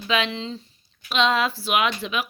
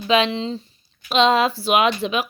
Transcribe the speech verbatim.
بن قاف ضاد زبق